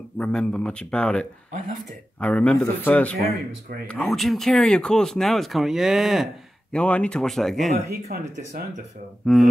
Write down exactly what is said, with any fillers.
remember much about it. I loved it. I remember I the first one. Jim Carrey was great. Oh, Jim Carrey, of course. Now it's coming. Yeah. yeah. Oh, I need to watch that again. Well, he kind of disowned the film. Mm.